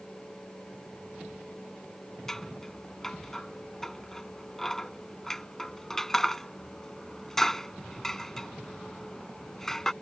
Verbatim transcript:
(no speech)